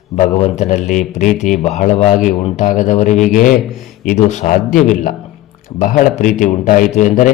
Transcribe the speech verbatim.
ಭಗವಂತನಲ್ಲಿ ಪ್ರೀತಿ ಬಹಳವಾಗಿ ಉಂಟಾಗದವರಿಗೆ ಇದು ಸಾಧ್ಯವಿಲ್ಲ. ಬಹಳ ಪ್ರೀತಿ ಉಂಟಾಯಿತು ಎಂದರೆ